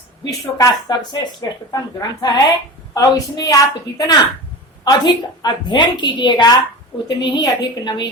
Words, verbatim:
विश्व का सबसे श्रेष्ठतम ग्रंथ है और इसमें आप जितना अधिक अध्ययन कीजिएगा उतनी ही अधिक नवीन